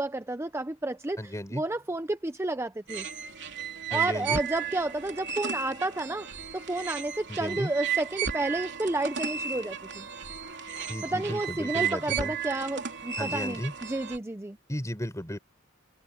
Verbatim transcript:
हुआ करता था काफ़ी प्रचलित, हाँ जी, हाँ जी। वो ना फ़ोन के पीछे लगाते थे। हाँ जी, और हाँ जी। अ, जब क्या होता था जब फ़ोन आता था ना, तो फ़ोन आने से हाँ जी, हाँ चंद जी। अ, सेकंड पहले ही उसपे लाइट जलनी शुरू हो जाती थी। जी, पता जी। नहीं वो बिल्कुल, बिल्कुल, सिग्नल मैं तो पकड़ता था समझ क्या हो हाँ जी, पता हाँ नहीं। जी। जी, जी, जी, जी। जी, जी, बिल्कुल, बिल